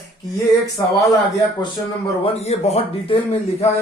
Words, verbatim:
कि ये एक सवाल आ गया क्वेश्चन नंबर वन, ये बहुत डिटेल में लिखा है